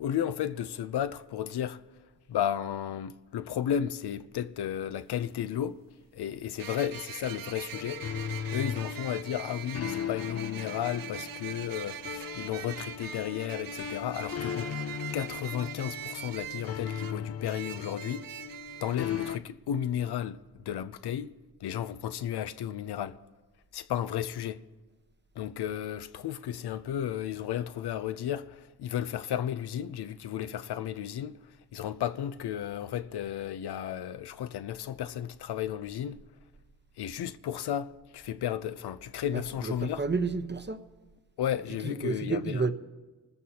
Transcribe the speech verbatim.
Au lieu en fait de se battre pour dire ben, le problème c'est peut-être euh, la qualité de l'eau, et, et c'est vrai, c'est ça le vrai sujet, eux ils en sont à dire ah oui mais c'est pas une eau minérale parce que euh, ils l'ont retraité derrière, et cetera. Alors que quatre-vingt-quinze pour cent de la clientèle qui boit du Perrier aujourd'hui, t'enlèves le truc eau minérale de la bouteille, les gens vont continuer à acheter eau minérale. C'est pas un vrai sujet. Donc euh, je trouve que c'est un peu, euh, ils ont rien trouvé à redire. Ils veulent faire fermer l'usine. J'ai vu qu'ils voulaient faire fermer l'usine. Ils se rendent pas compte que euh, en fait, euh, y a, je crois qu'il y a neuf cents personnes qui travaillent dans l'usine. Et juste pour ça, tu fais perdre, enfin, tu crées neuf cents chômeurs. Ils veulent faire fermer l'usine pour ça. Ouais, j'ai vu qu'il y avait.